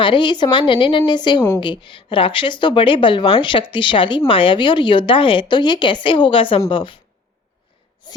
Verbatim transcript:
हमारे ही समान नन्हे नन्हे से होंगे। राक्षस तो बड़े बलवान, शक्तिशाली, मायावी और योद्धा हैं, तो ये कैसे होगा संभव?